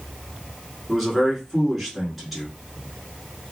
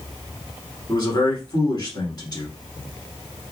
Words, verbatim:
It was a very foolish thing to do.